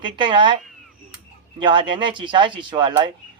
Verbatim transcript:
cái cái này giờ thì nên chỉ sai chỉ sửa lại